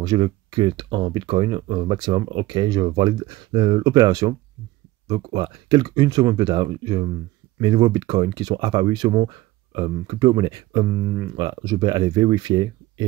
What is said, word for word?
Je le cut en Bitcoin au maximum. Ok, je valide l'opération. Donc voilà, quelques, une seconde plus tard, je, mes nouveaux Bitcoins qui sont apparus sur mon euh, crypto-monnaie. Euh, voilà, je vais aller vérifier. Et